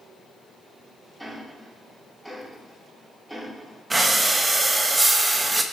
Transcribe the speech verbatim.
(no speech)